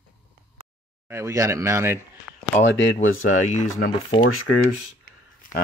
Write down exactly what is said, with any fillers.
Alright, we got it mounted. All I did was uh, use number four screws.